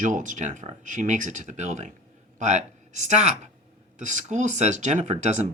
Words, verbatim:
jolts Jennifer. She makes it to the building. But stop! The school says Jennifer doesn't